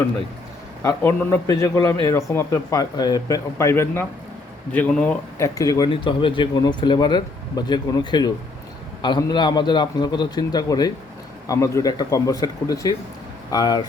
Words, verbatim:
জন্যই। আর অন্য পেঁয়াজের কলম এরকম আপনি পাইবেন না, যে কোনো এক কেজি করে নিতে হবে, যে কোনো ফ্লেভারের বা যে কোনো খেজুর। আলহামদুলিল্লাহ আমাদের আপনাদের কথা চিন্তা করেই আমরা দুটো একটা কম্বো সেট করেছি। আর